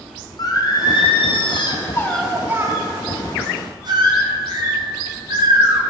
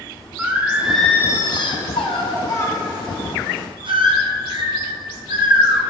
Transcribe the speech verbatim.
(no speech)